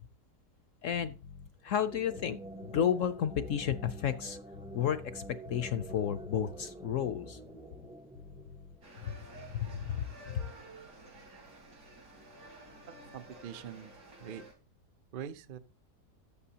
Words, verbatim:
And how do you think global competition affects work expectation for both roles? Competition rate raises